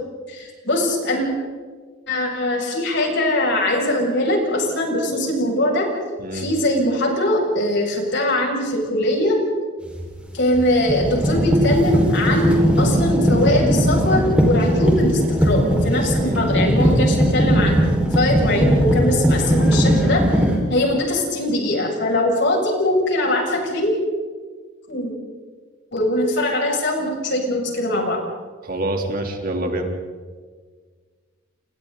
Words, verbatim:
بُص، أنا آآ في حاجة عايزة أقولها لك أصلًا بخصوص الموضوع ده، إمم. في زي محاضرة آآ خدتها عندي في الكلية، كان الدكتور بيتكلم عن أصلًا فوائد السفر وعيوب الاستقرار في نفس المحاضرة، يعني هو ما كانش بيتكلم عن فوايد وعيوب، هو كان بس مقسّمها بالشكل ده، هي مدتها ستين دقيقة، فلو فاضي ممكن أبعت لك link و ونتفرج عليها سوا وناخد شوية notes كده مع بعض. خلاص ماشي، يالّا بينا.